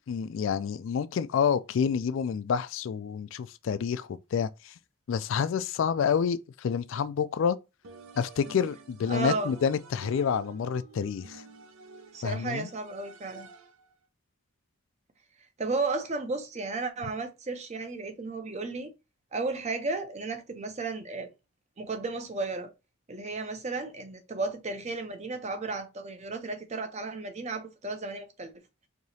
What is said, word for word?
مم، يعني ممكن اه اوكي نجيبه من بحث ونشوف تاريخ وبتاع، بس حاسس صعب قوي في الامتحان بكرة افتكر بلانات اه ميدان التحرير على مر التاريخ. الصراحة هي فاهماني؟ صعبة أوي فعلا. طب هو أصلا بص، يعني أنا لما عملت سيرش يعني لقيت إن هو بيقول لي أول حاجة إن أنا أكتب مثلا آه، مقدمة صغيرة، اللي هي مثلا إن الطبقات التاريخية للمدينة تعبر عن التغيرات التي طرأت على المدينة عبر فترات زمنية مختلفة.